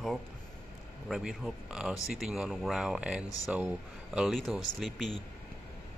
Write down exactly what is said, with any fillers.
hope rabbit hope uh, sitting on the ground and so a little sleepy.